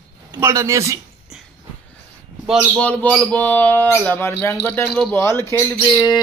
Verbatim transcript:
বলটা নিয়েছি বল বল বল বল আমার ম্যাঙ্গো ট্যাঙ্গো বল খেলবে